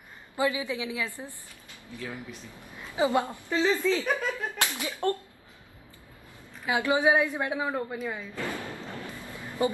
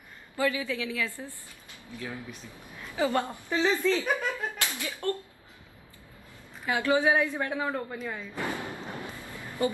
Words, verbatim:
What do you think? Any guesses? Gaming P C. Oh wow. To Lucy. Oh. Yeah, close your eyes. You better not open your eyes.